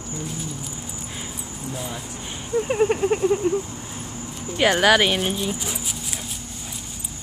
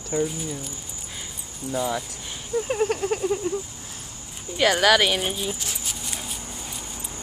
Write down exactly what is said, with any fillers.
Turn on. Not. You got a lot of energy.